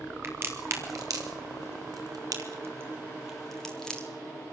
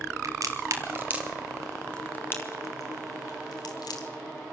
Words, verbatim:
(no speech)